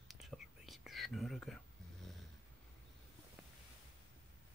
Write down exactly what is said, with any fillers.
Zelfs een beetje te snurken.